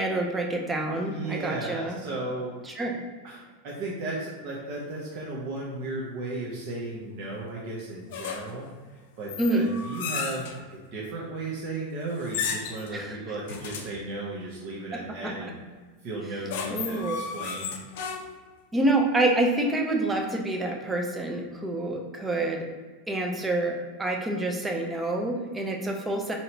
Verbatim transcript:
Or break it down. I Yeah, gotcha. so Sure. I think that's like that that's kinda one weird way of saying no, I guess, in general, but, uh, do Mhm. you have a different way of saying no, or are you just one of those people that can just say no and just leave it at that and feel no need to Ooh. explain? You know, I I think I would love to be that person who could answer, I can just say no, and it's a full sen